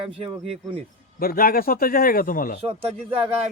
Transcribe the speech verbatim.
ग्रामसेवक एकोणीस. बरं, जागा स्वतःची आहे का तुम्हाला? स्वतःची जागा